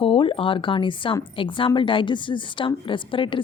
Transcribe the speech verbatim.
whole organism. Example: digestive system, respiratory